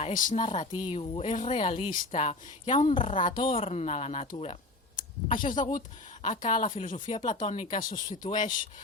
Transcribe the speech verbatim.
és narratiu, és realista, hi ha un retorn a la natura. Això és degut a que la filosofia platònica substitueix